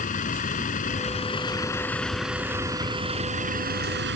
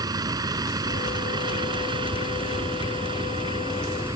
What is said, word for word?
(no speech)